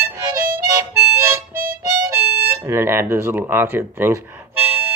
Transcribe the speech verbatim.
And then add those little octave things.